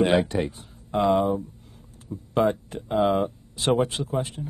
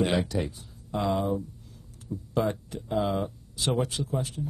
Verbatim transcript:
the yeah. leg takes. Uh, but, uh, so what's the question?